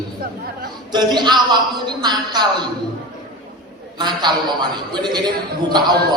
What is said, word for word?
Jadi awakmu ini nakal itu. Nakal umpamane. Kowe nek kene buka Allah